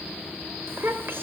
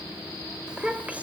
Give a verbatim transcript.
Puppy.